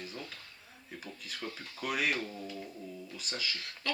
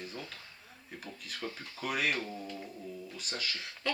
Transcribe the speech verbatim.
maison et pour qu'il soit plus collé au, au, au sachet.